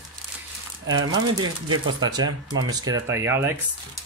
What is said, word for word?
E, mamy dwie, dwie postacie. Mamy Szkieleta i Alex.